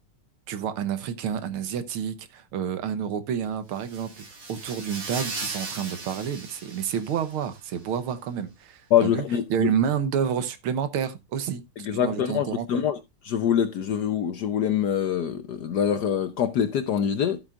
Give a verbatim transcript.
Tu vois un Africain, un Asiatique, euh, un Européen, par exemple, autour d'une table qui sont en train de parler, mais c'est, mais c'est beau à voir, c'est beau à voir quand même. Bah, T'as je vu? suis Il y a une main-d'œuvre supplémentaire aussi, parce que moi, je t'en exactement, encore un peu. justement, je voulais, te- je, vou- je voulais me, d'ailleurs euh, compléter ton idée.